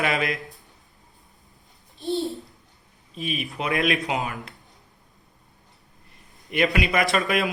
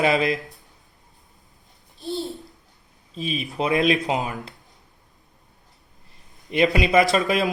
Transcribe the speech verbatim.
આવે? E. E for elephant. F ની પાછળ કયો